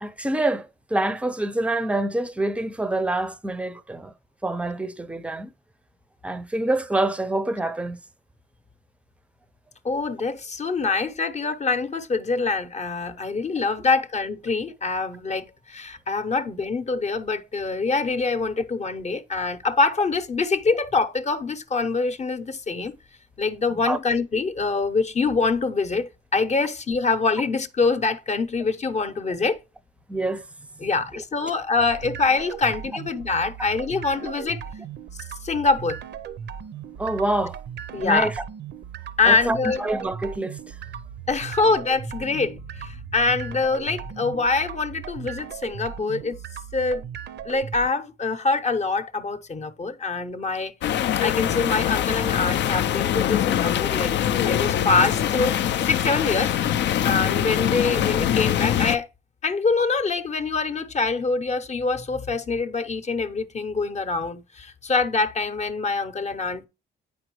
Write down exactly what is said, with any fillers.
Actually, I've planned for Switzerland. I'm just waiting for the last minute uh, formalities to be done. And fingers crossed, I hope it happens. Oh, that's so nice that you are planning for Switzerland. Uh, I really love that country. I have like, I have not been to there, but uh, yeah, really, I wanted to one day. And apart from this, basically, the topic of this conversation is the same. Like the one country uh, which you want to visit. I guess you have already disclosed that country which you want to visit. Yes. Yeah. So uh, if I'll continue with that, I really want to visit Singapore. Oh, wow. Yeah. Nice. That's And on uh, my bucket list. Oh, that's great. And uh, like uh, why I wanted to visit Singapore, it's uh, like I have uh, heard a lot about Singapore, and my I can say my uncle and aunt have been to this Singapore like it was past uh, six seven years, and when they when they came back, I and you know not like when you are in your childhood, yeah, so you are so fascinated by each and everything going around. So at that time when my uncle and aunt